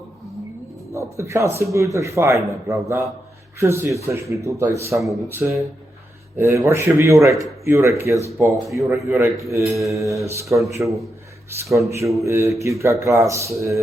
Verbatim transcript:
no te czasy były też fajne, prawda? Wszyscy jesteśmy tutaj samoucy. Właściwie Jurek, Jurek jest po, Jurek, Jurek skończył, skończył kilka klas